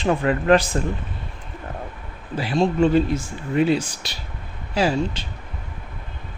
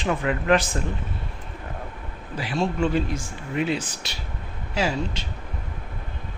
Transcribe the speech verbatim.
of red blood cell, uh, the hemoglobin is released, and